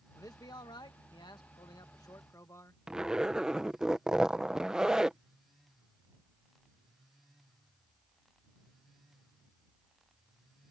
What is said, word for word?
Will this be all right? He asked, holding up the short crowbar.